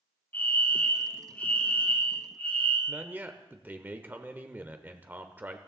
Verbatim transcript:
None yet, but they may come any minute, and Tom tried